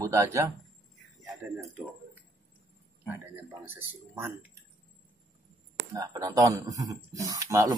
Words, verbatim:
Tajam adanya tuh adanya bangsa siluman. Nah penonton maklum